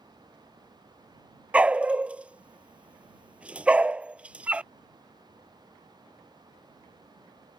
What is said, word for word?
(no speech)